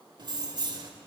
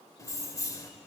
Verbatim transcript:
(no speech)